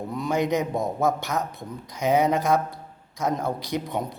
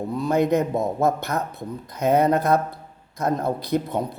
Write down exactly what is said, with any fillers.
ผมไม่ได้บอกว่าพระผมแท้นะครับท่านเอาคลิปของผม